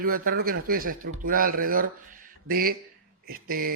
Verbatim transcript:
de terror que no estuviese estructurada alrededor de este